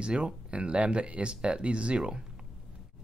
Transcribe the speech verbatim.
zero and lambda is at least zero.